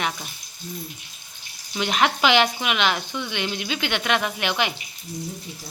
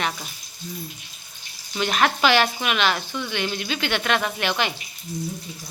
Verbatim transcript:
का म्हणजे हातपाय असं कोणाला सुजले म्हणजे बीपीचा त्रास असल्यावर काय